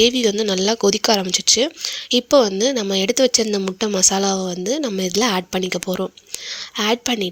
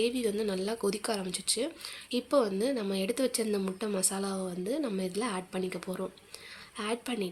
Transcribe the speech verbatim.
Gravy வந்து நல்லா கொதிக்க ஆரம்பிச்சிச்சு. இப்போ வந்து நம்ம எடுத்து வச்சிருந்த முட்டை மசாலாவை வந்து நம்ம இதில் ஆட் பண்ணிக்க போகிறோம். ஆட் பண்ணி